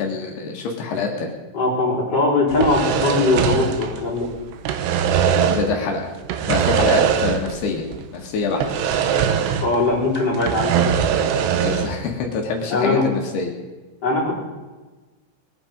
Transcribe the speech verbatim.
ال- شفت حلقات تانية. اه فاهم، بس هو بيتكلم عن اطفال وبنات والكلام ده. ده ده حلقة، لا في حلقات نفسية نفسية بحتة. اه لا، ممكن ابعد عنها. انت انت تحبش يعني الحاجات انا النفسية؟ انا